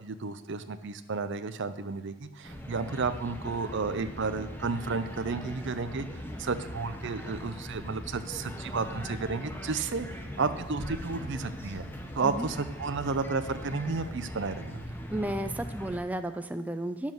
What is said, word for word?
जो दोस्ती है उसमें पीस बना रहेगा, शांति बनी रहेगी या फिर आप उनको अ, एक बार कन्फ्रंट करेंगे ही करेंगे, सच बोल के अ, उससे मतलब सच सच्ची बात उनसे करेंगे, जिससे आपकी दोस्ती टूट भी सकती है। तो हुँ, आप वो हुँ। सच बोलना ज़्यादा प्रेफ़र करेंगे या पीस बनाए रखेंगे? मैं सच बोलना ज़्यादा पसंद करूँगी।